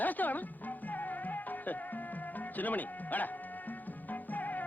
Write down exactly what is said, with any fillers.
சின்னமணி வாடா.